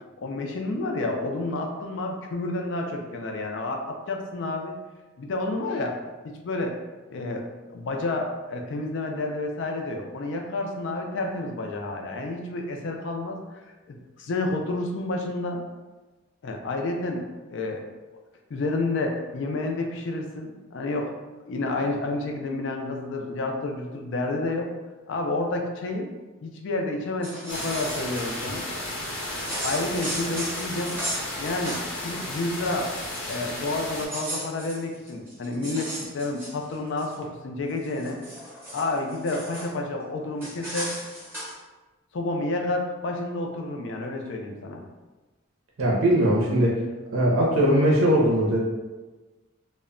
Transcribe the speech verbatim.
O meşenin var ya, odununu attın mı abi kömürden daha çok yanar yani. Atacaksın abi. Bir de onun var ya hiç böyle e, baca e, temizleme derdi vesaire de yok. Onu yakarsın abi tertemiz baca hala. Yani hiçbir eser kalmaz. Sıcak oturursun başında. E, ayrıca e, üzerinde yemeğini de pişirirsin. Hani yok yine aynı aynı şekilde Milan gazıdır, cartır, curtur derdi de yok. Abi oradaki çayı hiçbir yerde içemezsin, o kadar söylüyorum sana. Ayrıca şunu isteyeceğim, yani yüzde e, doğalgada fazla para vermek için hani millet sistemi patronuna az kokusun çekeceğine abi gider paşa paşa oturumu keser, sobamı yakar, başında otururum yani, öyle söyleyeyim sana. Ya bilmiyorum şimdi, atıyorum meşe odunu